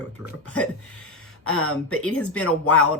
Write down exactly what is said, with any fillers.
go through. But, um, but it has been a wild